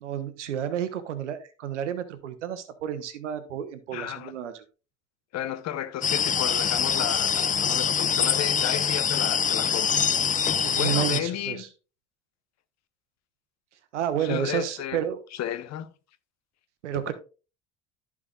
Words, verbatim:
No, Ciudad de México con el, con el área metropolitana está por encima de po- en población de Ah, Nueva York. bueno, es correcto, es que si pues dejamos la, la zona metropolitana de ahí sí ya te la, te la compro. Bueno, Inmenso, Delhi, pues. Ah, bueno, ciu- esas, este, pero, pues, Delhi, ajá. pero